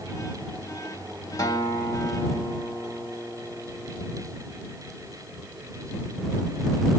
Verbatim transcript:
(no speech)